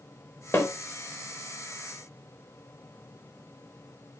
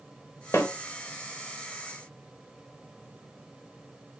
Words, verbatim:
(no speech)